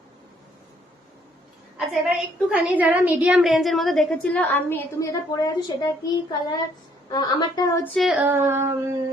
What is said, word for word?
আচ্ছা এবার একটুখানি যারা মিডিয়াম রেঞ্জের মধ্যে দেখেছিল, আমি তুমি যেটা পরে আছো সেটা কি কালার? আমারটা হচ্ছে